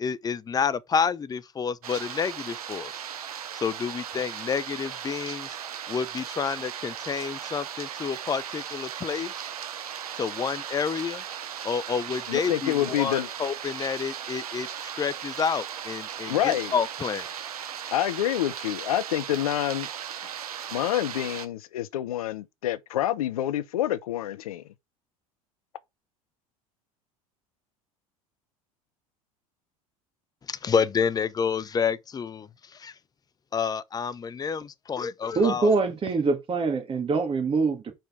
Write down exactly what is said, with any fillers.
is, is not a positive force, but a negative force. So do we think negative beings would be trying to contain something to a particular place, to one area? Or, or would they think be, it would be the hoping that it, it, it stretches out and, and right. gets off planet? I agree with you. I think the non-mind beings is the one that probably voted for the quarantine. But then that goes back to uh, Aminem's point about who quarantines a planet and don't remove the